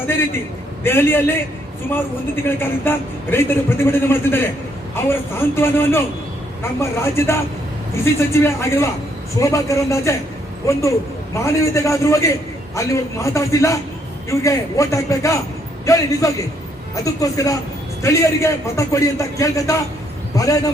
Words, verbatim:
ಅದೇ ರೀತಿ ದೆಹಲಿಯಲ್ಲಿ ಸುಮಾರು ಒಂದು ತಿಂಗಳ ಕಾಲದಿಂದ ರೈತರು ಪ್ರತಿಭಟನೆ ಮಾಡುತ್ತಿದ್ದಾರೆ. ಅವರ ಸಾಂತ್ವನವನ್ನು ನಮ್ಮ ರಾಜ್ಯದ ಕೃಷಿ ಸಚಿವೆ ಆಗಿರುವ ಶೋಭಾ ಕರಂದ್ಲಾಜೆ ಒಂದು ಮಾನವೀಯತೆಗಾದ್ರೂ ಹೋಗಿ ಅಲ್ಲಿ ಹೋಗಿ ಮಾತಾಡ್ತಿಲ್ಲ. ಇವ್ರಿಗೆ ಓಟ್ ಹಾಕ್ಬೇಕಾ ಹೇಳಿ ನಿಜವಾಗಿ. ಅದಕ್ಕೋಸ್ಕರ ಸ್ಥಳೀಯರಿಗೆ ಮತ ಕೊಡಿ ಅಂತ ಕೇಳ್ಕತ್ತ ಬಲೆ